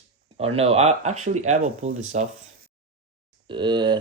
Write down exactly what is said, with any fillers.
Or no, I actually I will pull this off. Uh,